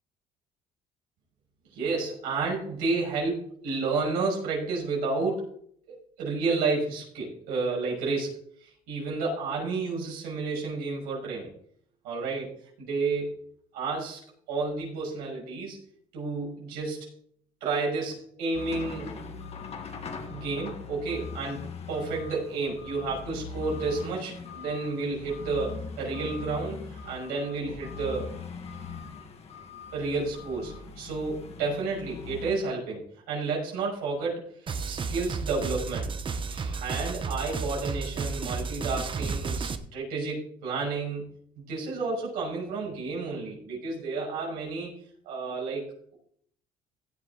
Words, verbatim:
Yes, and they help learners practice without real life skill, uh, like risk. Even the army uses simulation game for training. All right, they ask all the personalities to just try this aiming game, okay, and perfect the aim. You have to score this much, then we'll hit the real ground, and then we'll hit the real scores. So definitely it is helping. And let's not forget skills development, hand eye coordination, multitasking, strategic planning. This is also coming from game only, because there are many uh, like